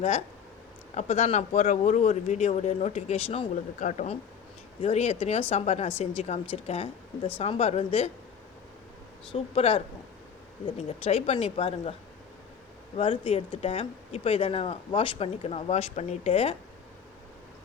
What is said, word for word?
அப்போ தான் நான் போடுற ஒரு ஒரு வீடியோவுடைய நோட்டிஃபிகேஷனும் உங்களுக்கு காட்டும். இதுவரையும் எத்தனையோ சாம்பார் நான் செஞ்சு காமிச்சிருக்கேன். இந்த சாம்பார் வந்து சூப்பராக இருக்கும். இதை நீங்கள் ட்ரை பண்ணி பாருங்கள். வறுத்து எடுத்துட்டேன். இப்போ இதை நான் வாஷ் பண்ணிக்கணும். வாஷ் பண்ணிவிட்டு